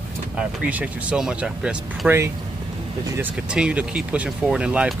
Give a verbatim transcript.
I appreciate you so much. I just pray that you just continue to keep pushing forward in life.